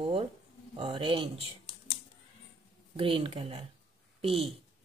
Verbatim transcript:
four, orange. Green color. P.